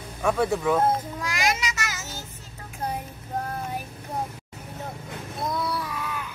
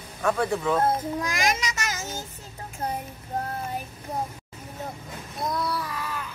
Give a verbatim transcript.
Apa itu, bro? Gimana kalau ngisi?